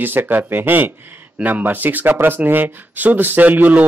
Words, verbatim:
जिसे कहते हैं। नंबर सिक्स का प्रश्न है, शुद्ध सेल्यूलोज